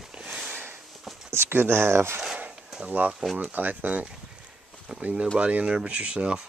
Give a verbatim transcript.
it's good to have a lock on it, I think. Don't need nobody in there but yourself.